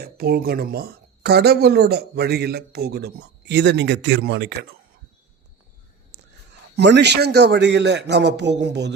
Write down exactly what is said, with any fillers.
போகணுமா, கடவுளோட வழியில் போகணுமா, இதை நீங்கள் தீர்மானிக்கணும். மனுஷங்க வழியில் நாம் போகும்போது